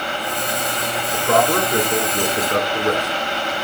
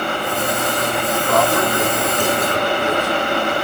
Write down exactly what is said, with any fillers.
Proper